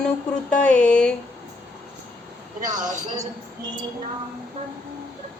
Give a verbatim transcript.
अनुकृतये